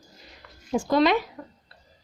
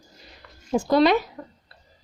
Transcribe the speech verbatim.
इसको मैं